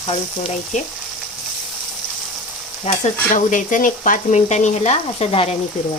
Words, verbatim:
हळू सोडायचे. असंच राहू द्यायचं आणि एक पाच मिनिटांनी ह्याला असं धाऱ्याने फिरवायचं.